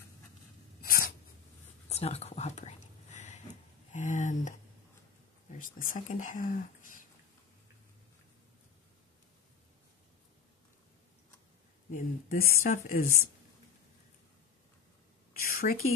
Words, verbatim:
It's not cooperating. And there's the second half. And this stuff is tricky.